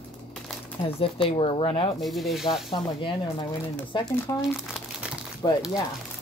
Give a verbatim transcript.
as if they were run out. Maybe they got some again when I went in the second time. But yeah,